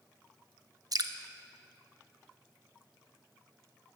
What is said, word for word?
(no speech)